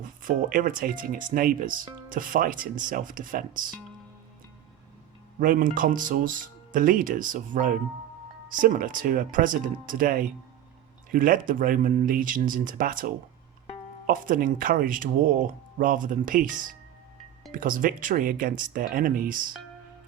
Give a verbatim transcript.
for irritating its neighbours to fight in self-defence. Roman consuls, the leaders of Rome, similar to a president today, who led the Roman legions into battle, often encouraged war rather than peace, because victory against their enemies